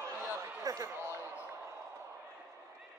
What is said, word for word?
Ja,